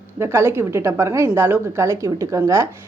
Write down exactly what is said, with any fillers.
இதை கலக்கி விட்டுட்ட பாருங்கள், இந்த அளவுக்கு கலக்கி விட்டுக்கோங்க.